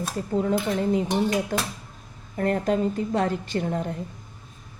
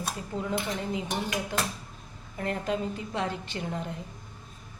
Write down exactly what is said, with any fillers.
ते पूर्णपणे निघून जातं आणि आता मी ती बारीक चिरणार आहे.